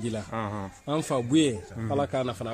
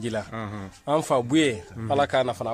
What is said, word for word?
gila an fa buye ala ka na fana